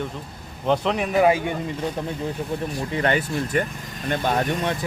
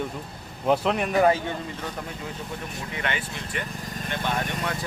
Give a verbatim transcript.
છું વસોની અંદર આવી ગયો છું મિત્રો, તમે જોઈ શકો છો મોટી રાઈસ મિલ છે અને બાજુમાં છે